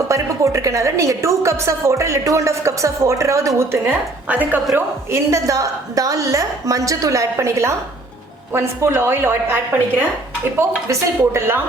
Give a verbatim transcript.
பருப்பு போட்டிருக்கனால நீங்கள் two cups of water இல்லை two and half cups of வாட்டராவது ஊற்றுங்க. அதுக்கப்புறம் இந்த தா தாலில் மஞ்சத்தூள் ஆட் பண்ணிக்கலாம். ஒன் ஸ்பூன் ஆயில் ஆட் பண்ணிக்கிறேன். இப்போது விசில் போட்டுடலாம்.